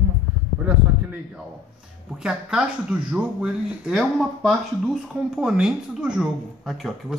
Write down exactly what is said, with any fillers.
Olha só que legal, ó. Porque a caixa do jogo ele é uma parte dos componentes do jogo. Aqui, ó, que você